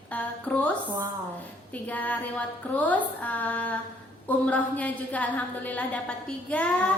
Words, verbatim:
uh, cruise, wow. tiga reward cruise, uh, umrohnya juga alhamdulillah dapat tiga.